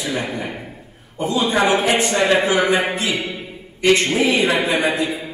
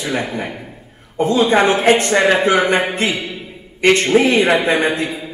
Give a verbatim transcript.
születnek. A vulkánok egyszerre törnek ki, és mélyre temetik